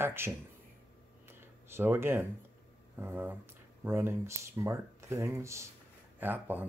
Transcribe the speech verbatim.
action. So again, uh, running SmartThings app on